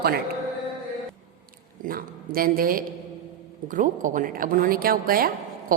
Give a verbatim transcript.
Coconut. ना then they grow coconut. अब उन्होंने क्या उगाया?